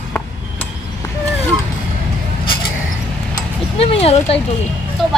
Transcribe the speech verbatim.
इतने में yellow type हो गई तो